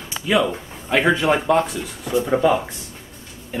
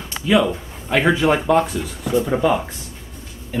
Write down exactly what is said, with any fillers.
Yo, I heard you like boxes, so I put a box